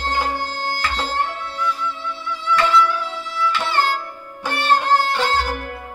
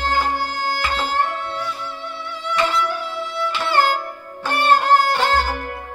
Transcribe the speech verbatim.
(no speech)